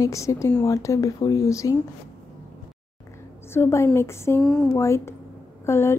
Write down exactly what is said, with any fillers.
Mix it in water before using. So by mixing white color